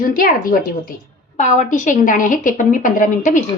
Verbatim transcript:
भिजून ती अर्धी वाटी होते. पाववाटी शेंगदाणे आहेत ते पण मी पंधरा मिनिटं भिजून